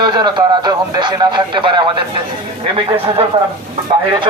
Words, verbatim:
যেন তারা যখন দেশে না থাকতে পারে, আমাদের লিমিটের সুযোগ তারা বাহিরে